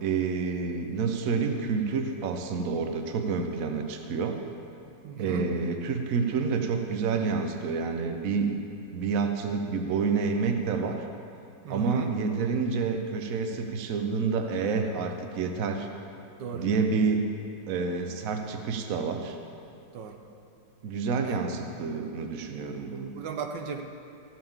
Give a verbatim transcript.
Eee, nasıl söyleyeyim, kültür aslında orada çok ön plana çıkıyor. Hı hı. Eee, Türk kültürünü de çok güzel yansıtıyor. Yani bir biatçılık, bir boyun eğmek de var. Hı hı. Ama yeterince köşeye sıkışıldığında eğer artık yeter Doğru. diye bir eee, sert çıkış da var. Doğru. Güzel yansıttığını düşünüyorum bunu. Buradan bakınca